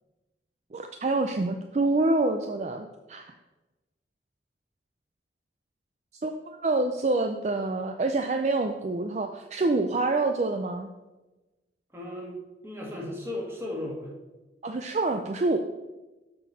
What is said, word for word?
还有什么猪肉做的？猪肉做的，而且还没有骨头，是五花肉做的吗？嗯，应该算是瘦瘦肉吧。哦，是瘦肉，不是五